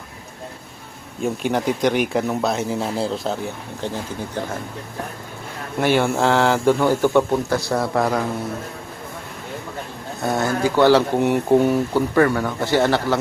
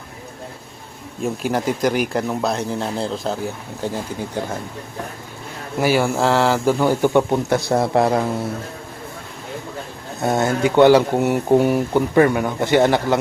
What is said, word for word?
yung kinatitirikan ng bahay ni Nanay Rosario, yung kanyang tinitirhan. Ngayon, uh, doon ho ito papunta sa parang uh, hindi ko alam kung kung confirm ano, kasi anak lang